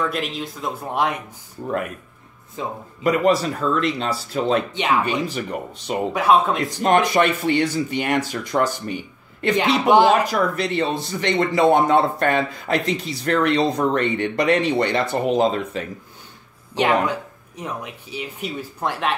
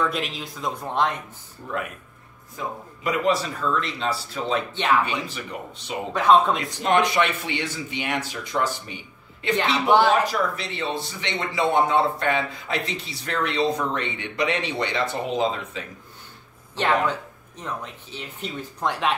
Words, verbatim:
we're getting used to those lines. Right. So, but it wasn't hurting us till like yeah, two games but, ago. So, but how come it's, it's not? Scheifele isn't the answer. Trust me. If yeah, people but, watch our videos, they would know I'm not a fan. I think he's very overrated. But anyway, that's a whole other thing. Go yeah, on. But you know, like if he was playing that